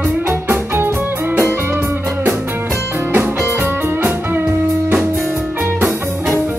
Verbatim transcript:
(no speech)